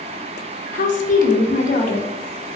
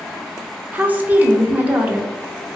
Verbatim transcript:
How's Sweden with my daughter?